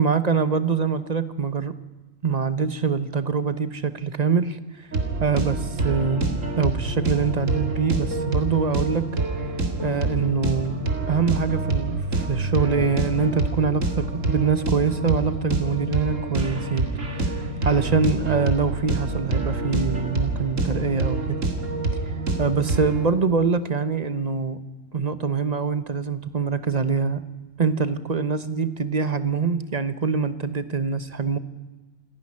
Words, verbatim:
معاك انا برضو زي ما قلت لك ما جر... ما عدتش بالتجربة دي بشكل كامل. آه بس آه او بالشكل اللي انت عديت بيه، بس برضو اقول لك آه انه اهم حاجة في ال- في الشغل ايه، ان انت تكون علاقتك بالناس كويسة وعلاقتك بمديرينك كويسين، علشان آه لو في حصل هيبقى في ممكن ترقية او كده. آه بس برضو بقول لك يعني انه نقطة مهمة أوي انت لازم تكون مركز عليها. انت ال- كل الناس دي بتديها حجمهم، يعني كل ما انت اديت للناس حجمهم